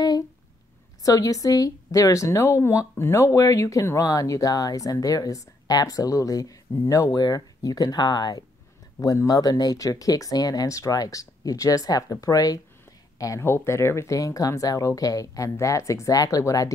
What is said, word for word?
So you see, there is no one, nowhere you can run, you guys, and there is absolutely nowhere you can hide when Mother Nature kicks in and strikes. You just have to pray and hope that everything comes out okay. And that's exactly what I did.